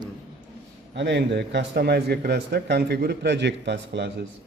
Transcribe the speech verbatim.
Ana endi customize ga kirasizda, configure project bas qilasiz.